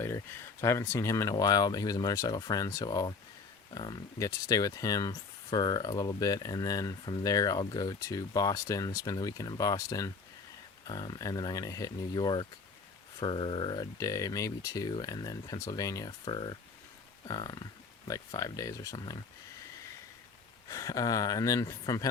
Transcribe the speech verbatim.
later. So I haven't seen him in a while, but he was a motorcycle friend, so I'll um, get to stay with him for a little bit, and then from there I'll go to Boston, spend the weekend in Boston, um, and then I'm going to hit New York for a day, maybe two, and then Pennsylvania for um, like five days or something. Uh, and then from Pennsylvania,